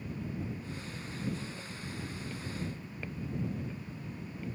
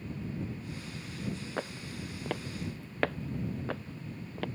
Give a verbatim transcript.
(no speech)